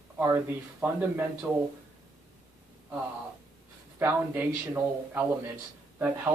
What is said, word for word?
are the fundamental, uh, foundational elements that help